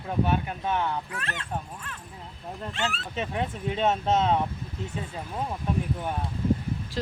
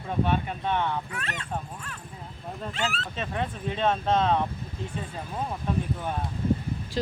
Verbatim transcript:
ఇప్పుడు పార్క్ అంతా అప్లోడ్ చేస్తాము. ఓకే ఫ్రెండ్స్, వీడియో అంతా తీసేసాము మొత్తం మీకు